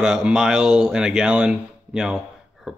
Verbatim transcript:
a mile and a gallon, you know, or